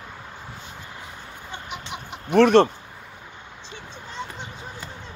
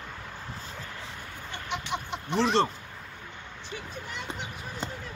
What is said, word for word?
Vurdum.